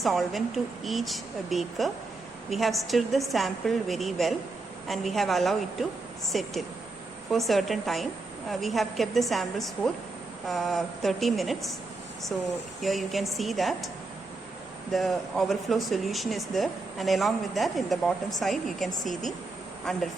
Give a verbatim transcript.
solvent to each beaker. We have stirred the sample very well and we have allowed it to settle for certain time. Uh, we have kept the samples for uh, thirty minutes. So here you can see that the overflow solution is there, and along with that in the bottom side you can see the underflow.